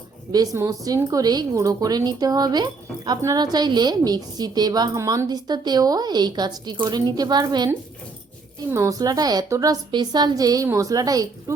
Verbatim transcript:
বেশ মসৃণ করেই গুঁড়ো করে নিতে হবে। আপনারা চাইলে মিক্সিতে বা হামানদিস্তাতেও এই কাজটি করে নিতে পারবেন। এই মশলাটা এতটা স্পেশাল যে এই মশলাটা একটু